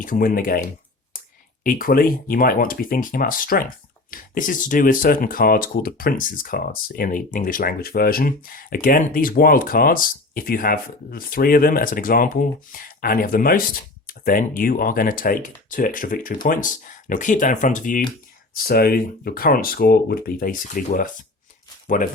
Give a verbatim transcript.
you can win the game. Equally, you might want to be thinking about strength. This is to do with certain cards called the Prince's cards in the English language version. Again, these wild cards, if you have three of them as an example, and you have the most, then you are going to take two extra victory points. And you'll keep that in front of you, so your current score would be basically worth whatever